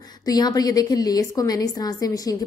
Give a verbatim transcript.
तो यहाँ पर ये देखें लेस को मैंने इस तरह से मशीन के